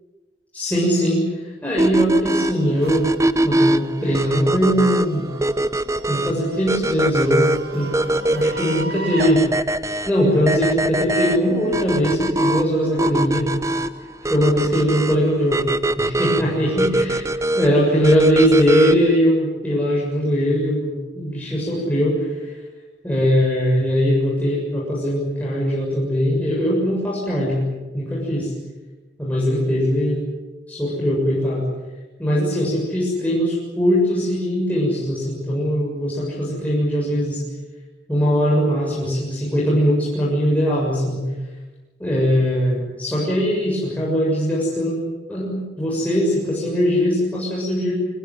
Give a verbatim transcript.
Sim, sim. É, e eu, assim, eu, quando treinador, eu fazia treinos grandes. Eu acho que nunca teve. Não, pra não dizer que nunca teve uma outra vez que eu fiz duas horas na academia. Foi uma vez que eu vi um colega meu. Aí, era a primeira vez dele, e eu fiquei lá ajudando ele, o bichinho sofreu. É, e aí botei ele pra fazer um cardio lá também. Eu, eu não faço cardio, nunca fiz. Mas ele fez, ele sofreu, coitado. Mas assim, eu sempre fiz treinos curtos e intensos, assim. Então eu gostava de fazer treino de às vezes uma hora no máximo, assim, cinquenta minutos para mim é o ideal, assim. É, só que aí é isso acaba desgastando ah, você, você fica sem energia, você passa o resto do dia